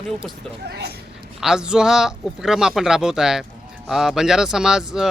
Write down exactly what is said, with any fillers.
मी उपस्थित राहू. आज जो हा उपक्रम आपण राबवत आहे, बंजारा समाज